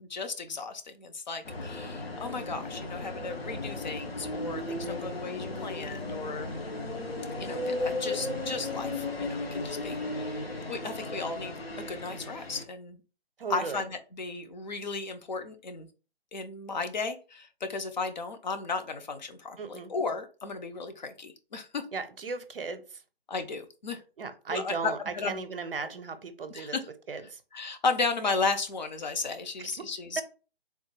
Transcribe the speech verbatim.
just exhausting. It's like, oh my gosh, you know, having to redo things or things don't go the way as you planned or, you know, it, uh, just just life, you know, it can just be we I think we all need a good night's rest, and I Totally. find that to be really important in in my day because if I don't, I'm not gonna function properly Mm-mm. or I'm gonna be really cranky. Yeah, do you have kids? I do. Yeah, I Well, I I don't. I but I'm can't even imagine how people do this with kids. I'm down to my last one, as I say. She's she's